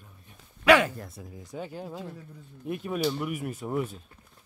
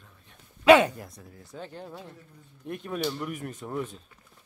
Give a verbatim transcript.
Akasini bersak, mana ikki million bir yuz ming so'm o'zi.